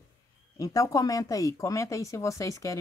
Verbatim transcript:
Então, comenta aí. Comenta aí se vocês querem